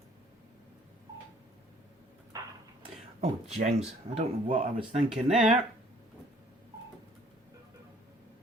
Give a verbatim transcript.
Oh, James, I don't know what I was thinking there.